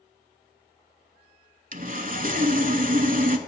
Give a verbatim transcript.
(no speech)